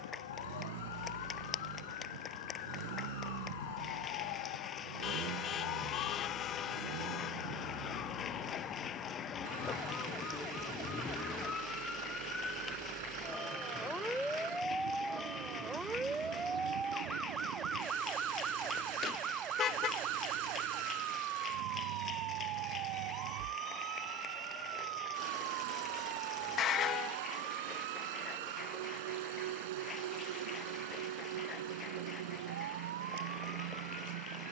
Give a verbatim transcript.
(no speech)